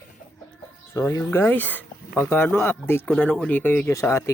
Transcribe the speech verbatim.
So yun guys, pagka ano, update ko na lang uli kayo dyan sa ating